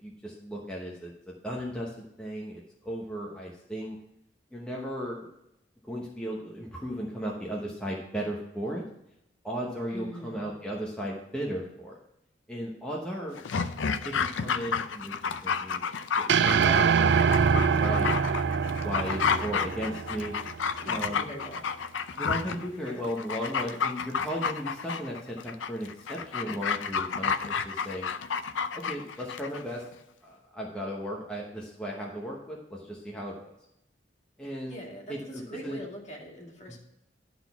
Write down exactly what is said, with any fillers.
you just look at it as it's a done and dusted thing, it's over, I think you're never going to be able to improve and come out the other side better for it. Odds are you'll come Mhm. out the other side bitter for it. And odds are they can come in and they can maybe get frustrated and say, um, why is the world against me? Um, you're not going to do very well in the long run, and you're probably going to be stuck in that setback for an exceptionally long period of time versus saying, okay, let's try my best. Uh, I've got to work. I, this is what I have to work with. Let's just see how it goes. And Yeah, yeah, that, it, that's a great way to it, look at it in the first